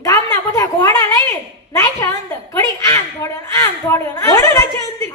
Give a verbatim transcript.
ગામના બધા ઘોડા લાવી નાખ્યા અંદર ઘડી આમ ધોડ્યો આમ ધોડ્યો ઘોડા નાખ્યા અંદર